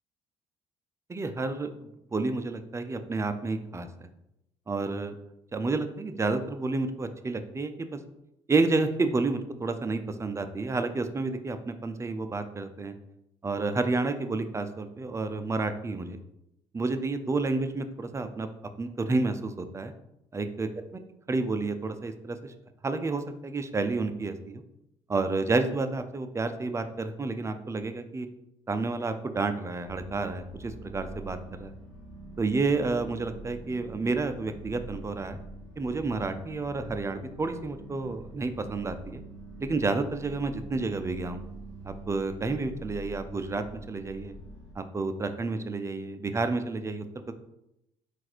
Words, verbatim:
देखिए, हर बोली मुझे लगता है कि अपने आप में ही ख़ास है और च मुझे लगता है कि ज़्यादातर बोली मुझको अच्छी लगती है कि बस एक जगह की बोली मुझको थोड़ा-सा नहीं पसंद आती है। हालाँकि उसमें भी देखिए अपनेपन से ही वो बात करते हैं और हरियाणा की बोली ख़ास तौर पे और मराठी मुझे मुझे तो ये दो लैंग्वेज में थोड़ा-सा अपना अपन तो नहीं महसूस होता है। एक कहते हैं ना कि खड़ी बोली है थोड़ा-सा इस तरह से श हालाँकि हो सकता है कि शैली उनकी ऐसी हो और ज़ाहिर-सी बात है आपसे वो प्यार से ही बात कर रहे हों लेकिन आपको लगेगा कि सामने वाला आपको डाँट रहा है, हड़का रहा है, कुछ इस प्रकार से बात कर रहा है। तो ये अ, मुझे लगता है कि मेरा व्यक्तिगत अनुभव रहा है कि मुझे मराठी और हरियाणवी थोड़ी-सी मुझको नहीं पसंद आती है। लेकिन ज़्यादातर जगह मैं जितनी जगह भी गया हूँ, आप कहीं भी चले जाइए, आप गुजरात में चले जाइए, आप उत्तराखंड में चले जाइए, बिहार में चले जाइए, उत्तर प्रदेश